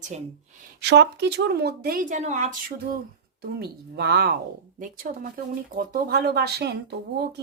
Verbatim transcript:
সব কিছুর মধ্যেই যেন আজ শুধু তুমি। ওয়াও, দেখছো তোমাকে উনি কত ভালোবাসেন, তবুও কি